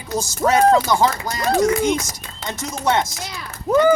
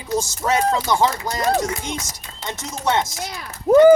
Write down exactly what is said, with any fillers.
will spread from the heartland to the east and to the west. Yeah.